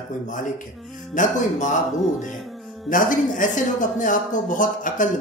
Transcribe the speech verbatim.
ना कोई मालिक है, ना कोई माबूद है। नाज़रीन, ऐसे लोग अपने आप को बहुत अकल